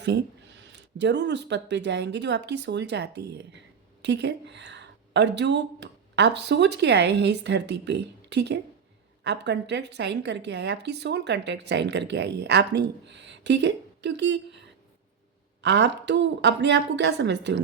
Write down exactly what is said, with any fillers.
ज़रूर उस पद पे जाएंगे जो आपकी सोल चाहती है, ठीक है। और जो आप सोच के आए हैं इस धरती पे, ठीक है, आप कॉन्ट्रैक्ट साइन करके आए, आपकी सोल कॉन्ट्रैक्ट साइन करके आई है, आप नहीं, ठीक है। क्योंकि आप तो अपने आप को क्या समझते हो,